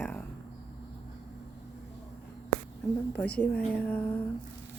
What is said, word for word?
한번 보시와요.